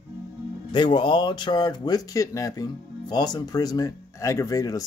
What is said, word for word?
They were all charged with kidnapping, false imprisonment, aggravated assault.